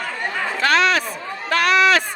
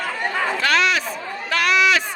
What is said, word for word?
Taas! Taas!